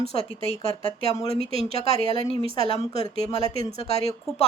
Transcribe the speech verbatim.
स्वातीताई करतात, त्यामुळे मी त्यांच्या कार्याला नेहमी सलाम करते. मला त्यांचं कार्य खूप